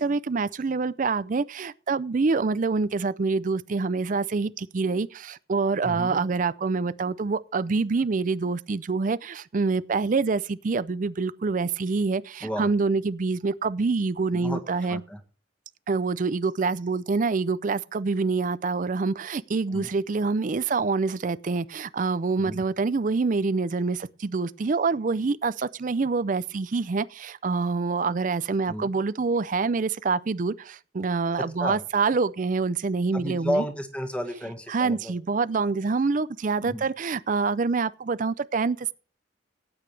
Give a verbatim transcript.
जब एक mature level पे आ गए तब भी मतलब उनके साथ मेरी दोस्ती हमेशा से ही टिकी रही और अ, हुँ, हुँ। अगर आपको मैं बताऊँ तो वो अभी भी मेरी दोस्ती जो है उम, पहले जैसी थी अभी भी बिल्कुल वैसी ही है। वाह! हम दोनों के बीच में कभी ईगो नहीं बहुत होता अच्छी है। बात है। अ, वो जो ईगो क्लास बोलते हैं ना, ईगो क्लास कभी भी नहीं आता और हम हुँ, एक-दूसरे के लिए हमेशा ऑनेस्ट रहते हैं। अ, वो मतलब हुँ, होता है ना कि वही मेरी नज़र में सच्ची दोस्ती है और वही अ, सच में ही वो वैसी ही है। अ, अगर ऐसे मैं आपको हुँ। बोलूँ तो वो है मेरे से काफ़ी दूर। अ, अच्छा, बहुत साल हो गए हैं उनसे नहीं काफ़ी मिले हुए। लॉन्ग डिस्टेंस वाली फ्रेंडशिप हाँ है जी, मतलब। बहुत लॉन्ग डिस हम लोग हुँ, ज़्यादातर अ, अगर मैं आपको बताऊँ तो टेंथ